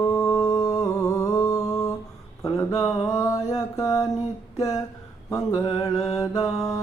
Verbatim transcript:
ಫಲದಾಯಕ ನಿತ್ಯ ಮಂಗಳದಾಯ